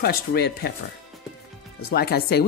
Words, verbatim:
crushed red pepper. Because like I say,